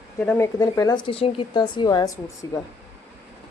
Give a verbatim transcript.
ਜਿਹੜਾ ਮੈਂ ਇੱਕ ਦਿਨ ਪਹਿਲਾਂ ਸਟਿਚਿੰਗ ਕੀਤਾ ਸੀ ਉਹ ਆਇਆ ਸੂਟ ਸੀਗਾ।